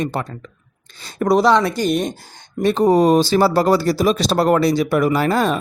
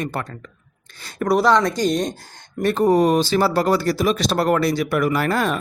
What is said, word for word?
Important. ఇప్పుడు ఉదాహరణకి మీకు శ్రీమద్ భగవద్గీతలో కృష్ణ భగవానుడు ఏం చెప్పాడు, నాయన